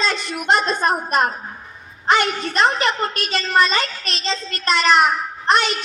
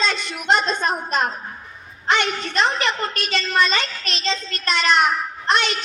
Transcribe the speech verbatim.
शिवबा कसा होता. आई जिजाऊच्या पोटी जन्माला एक तेजस्वी तारा. आई